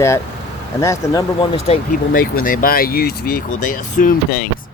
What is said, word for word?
that. And that's the number one mistake people make when they buy a used vehicle. They assume things.